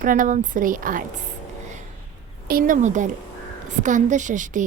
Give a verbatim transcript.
Pranavam Shri arts. ഇന്നു മുതൽ സ്കന്ദഷഷ്ഠി